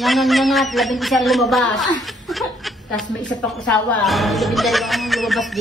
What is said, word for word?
Nangangangat, labing isang lumabas. Tapos may isa pang asawa, labing dalawang lumabas din.